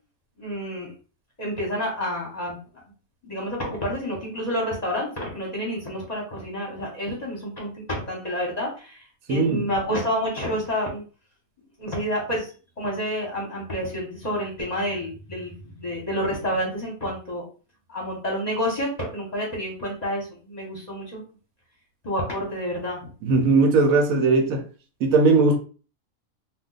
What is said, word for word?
mm, empiezan a, a, a, digamos, a preocuparse, sino que incluso los restaurantes, porque no tienen insumos para cocinar. O sea, eso también es un punto importante, la verdad. Sí. Y me ha costado mucho esa, esa pues, como esa ampliación sobre el tema del, del, de, de los restaurantes en cuanto a montar un negocio, porque nunca había tenido en cuenta eso. Me gustó mucho tu aporte, de verdad. Muchas gracias, Yarita. Y también me gusta